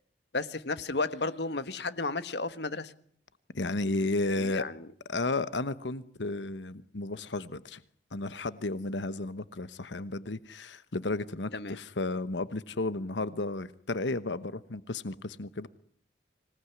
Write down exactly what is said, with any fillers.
بس في نفس الوقت برضو مفيش حد ما عملش اه في المدرسة. يعني يعني آه أنا كنت آه ما بصحاش بدري. أنا لحد يومنا هذا أنا بكره الصحيان بدري، لدرجة إن أنا كنت تمام. في آه، مقابلة شغل النهاردة، الترقية بقى، بروح من قسم لقسم وكده.